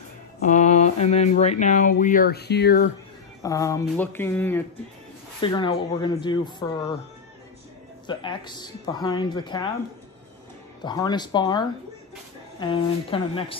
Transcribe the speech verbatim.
Uh, and then right now we are here um, looking at figuring out what we're going to do for the X behind the cab, the harness bar, and kind of next